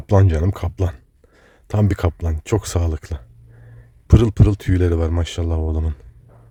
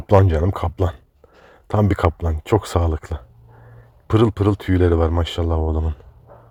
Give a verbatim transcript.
Kaplan canım, kaplan. Tam bir kaplan. Çok sağlıklı. Pırıl pırıl tüyleri var maşallah oğlumun.